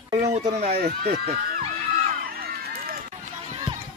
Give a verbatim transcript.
Kalimutan na na eh.